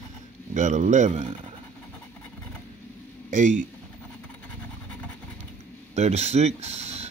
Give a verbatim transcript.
got eleven, eight, thirty-six,